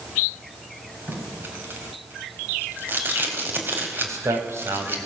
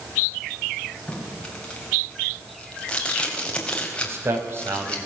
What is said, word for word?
Step sounding